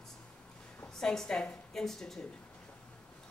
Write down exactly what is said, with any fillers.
Sangstad Institute.